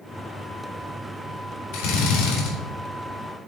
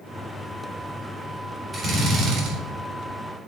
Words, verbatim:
(no speech)